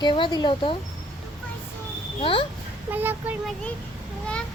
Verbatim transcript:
केव्हा दिलं होतं? हां मला